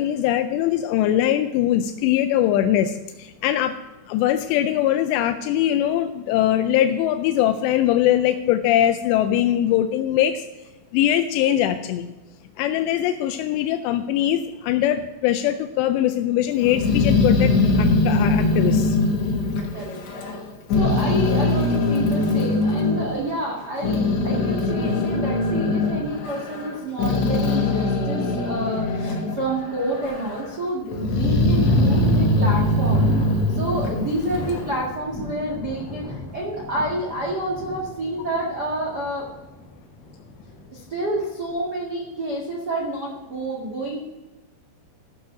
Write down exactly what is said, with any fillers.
is that you know these online tools create awareness, and up, once creating awareness, they actually you know uh, let go of these offline work like protest, lobbying, voting makes real change actually. And then there's like social media companies under pressure to curb misinformation, hate speech, and protect act- activists. Correct, correct. So I I also feel the same, and uh, yeah, I I can say say that see if any person is not getting justice uh, from court and all, so they can use the platform. So these are the platforms where they can, and I I also have seen that uh, uh, still so many cases are not go, going